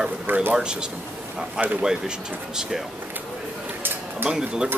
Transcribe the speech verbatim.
With a very large system, uh, either way, Vision two can scale. Among the delivery